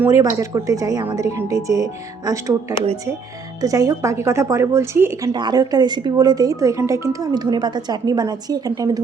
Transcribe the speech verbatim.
মোড়ে বাজার করতে যাই, আমাদের এখানটায় যে স্টোরটা রয়েছে। তো যাই হোক, বাকি কথা পরে বলছি। এখানটা আরও একটা রেসিপি বলে দেই। তো এখানটায় কিন্তু আমি ধনেপাতা চাটনি বানাচ্ছি। এখানটায় আমি